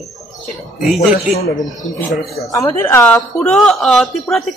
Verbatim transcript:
আমাদের পুরো ত্রিপুরা থেকে